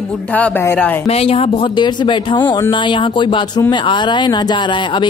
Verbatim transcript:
बुढ़ा बहरा है। मैं यहाँ बहुत देर से बैठा हूँ और ना यहाँ कोई बाथरूम में आ रहा है ना जा रहा है। अब